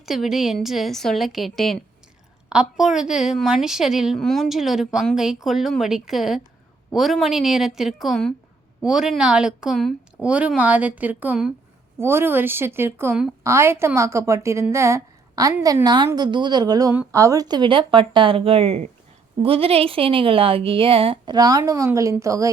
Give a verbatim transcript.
விடு என்று சொல்ல கேட்டேன். அப்பொழுது மனுஷரில் மூன்றில் ஒரு பங்கை கொல்லும்படிக்கு ஒரு மணி நேரத்திற்கும் ஒரு நாளுக்கும் ஒரு மாதத்திற்கும் ஒரு வருஷத்திற்கும் ஆயத்தமாக்கப்பட்டிருந்த அந்த நான்கு தூதர்களும் அவிழ்த்துவிடப்பட்டார்கள். குதிரை சேனைகளாகிய இராணுவங்களின் தொகை